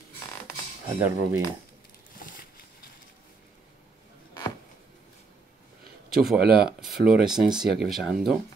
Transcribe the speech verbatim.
هذا الروبين. شوفوا على فلوريسنسيا كيفاش عنده.